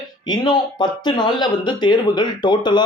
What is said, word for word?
இன்னும் பத்து நாள்ல வந்து தேர்வுகள் டோட்டலா